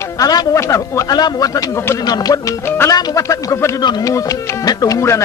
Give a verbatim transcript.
alamu wata alamu wata ko fodi non bon alamu wata ko fodi non mus neddo wurana